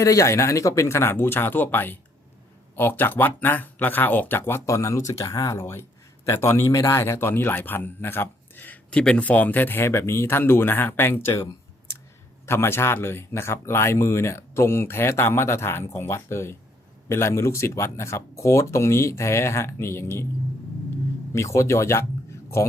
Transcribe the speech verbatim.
ไม่ได้ใหญ่นะอันนี้ก็เป็นขนาดบูชาทั่วไปออกจากวัดนะราคาออกจากวัดตอนนั้นรู้สึกจะห้าร้อยแต่ตอนนี้ไม่ได้แล้วตอนนี้หลายพันนะครับที่เป็นฟอร์มแท้ๆแบบนี้ท่านดูนะฮะแป้งเจิมธรรมชาติเลยนะครับลายมือเนี่ยตรงแท้ตามมาตรฐานของวัดเลยเป็นลายมือลูกศิษย์วัดนะครับโค้ดตรงนี้แท้ฮะนี่อย่างนี้มีโค้ดยอยักษ์ของ